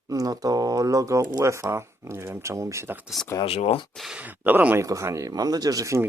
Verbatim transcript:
No to logo UEFA. Nie wiem, czemu mi się tak to skojarzyło. Dobra, moi kochani, mam nadzieję, że filmik